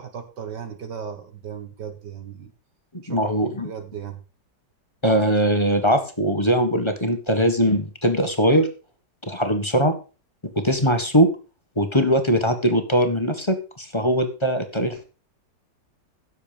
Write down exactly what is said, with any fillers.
اكتر يعني كده قدام بجد يعني. ما شكرا هو ليك بجد يعني. آه العفو. وزي ما بقول لك انت لازم تبدأ صغير، تتحرك بسرعة وتسمع السوق، وطول الوقت بتعدل وتطور من نفسك، فهو ده الطريق